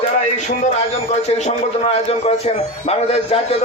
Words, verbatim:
যারা এই সুন্দর আয়োজন করেছেন, সংবর্ধনার আয়োজন করেছেন, বাংলাদেশ জাতীয়